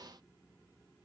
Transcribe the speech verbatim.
(no speech)